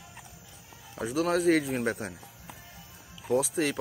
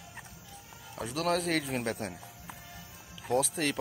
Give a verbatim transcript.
Ajuda nós aí, Divino Betânia. Posta aí.